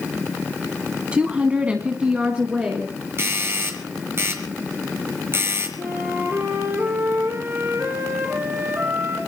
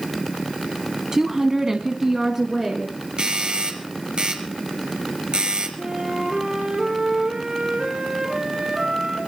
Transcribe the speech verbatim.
two hundred fifty yards away.